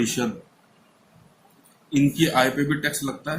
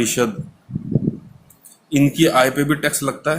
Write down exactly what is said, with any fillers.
परिषद, इनकी आय पे भी टैक्स लगता है।